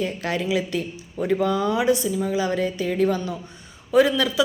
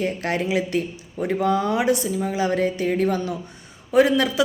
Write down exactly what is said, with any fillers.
കാര്യങ്ങളെത്തി. ഒരുപാട് സിനിമകൾ അവരെ തേടി വന്നു. ഒരു നൃത്ത